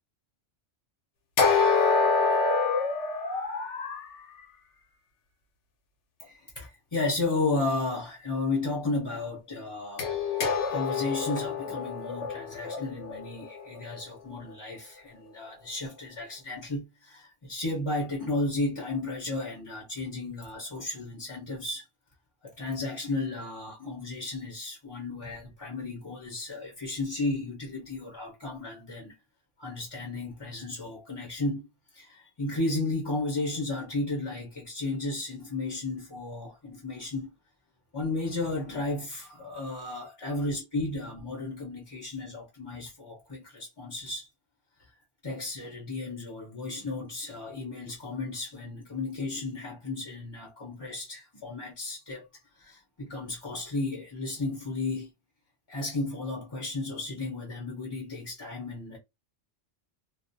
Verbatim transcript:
Yeah, so uh, you know, when we're talking about uh, conversations are becoming more transactional in many areas of modern life, and uh, the shift is accidental. It's shaped by technology, time pressure, and uh, changing uh, social incentives. A transactional uh, conversation is one where the primary goal is uh, efficiency, utility, or outcome rather than understanding, presence, or connection. Increasingly, conversations are treated like exchanges, information for information. One major drive uh, driver is speed. Uh, modern communication is optimized for quick responses, text, uh, D Ms, or voice notes, uh, emails, comments. When communication happens in uh, compressed formats, depth becomes costly. Listening fully, asking follow up questions, or sitting with ambiguity takes time and